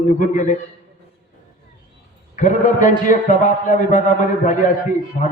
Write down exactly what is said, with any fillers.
निघून गेले. खरं तर त्यांची एक सभा आपल्या विभागामध्ये झाली असती.